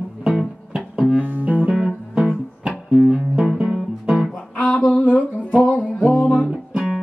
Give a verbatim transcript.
Well, I've been looking for a woman